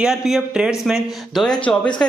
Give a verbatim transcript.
CRPF tradesman दो हज़ार चौबीस का